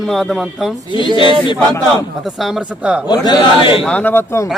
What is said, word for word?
మత సామరస్యత, మానవత్వం